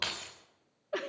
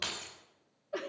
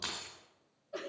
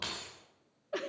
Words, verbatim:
(no speech)